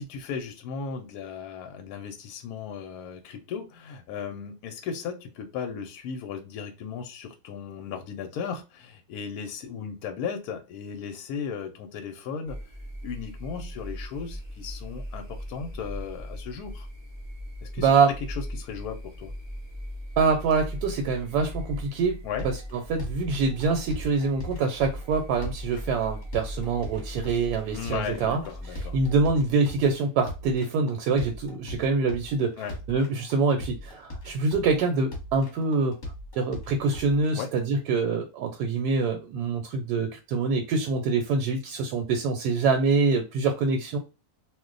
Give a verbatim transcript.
Si tu fais justement de la de l'investissement, heu, crypto, hem, est-ce que ça, tu peux pas le suivre directement sur ton ordinateur et laisser ou une tablette et laisser, heu, ton téléphone uniquement sur les choses qui sont importantes, heu, à ce jour? Est-ce que ce serait Bah, quelque chose qui serait jouable pour toi? par rapport à la crypto, c'est quand même vachement compliqué Ouais, parce qu'en fait, vu que j'ai bien sécurisé mon compte, à chaque fois, par exemple, si je fais un versement, retirer, investir, et mouais, cetera, d'accord, d'accord. il me demande une vérification par téléphone. Donc c'est vrai que j'ai tout j'ai quand même eu l'habitude de Ouais, de justement et puis je suis plutôt quelqu'un de un peu, dire, précautionneux, ouais, c'est-à-dire que, entre guillemets, heu, mon truc de crypto-monnaie est que sur mon téléphone, j'évite qu'il soit sur mon P C, on sait jamais, plusieurs connexions.